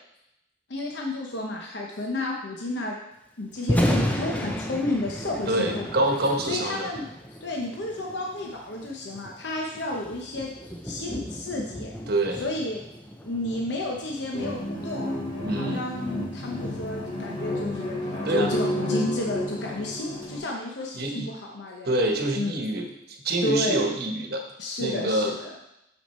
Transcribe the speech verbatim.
因为他们就说嘛，海豚呐、啊、虎鲸呐、啊，这些都很聪明的社会性动物，高高智商。所以他们对你不是说光喂饱了就行了，它还需要有一些心理刺激。对。所以你没有这些没有互动，好像他们就说感觉就是，对啊，这个虎鲸这个就感觉心，就像您说心情不好嘛。对，就是抑郁，鲸鱼是有抑郁的，那个。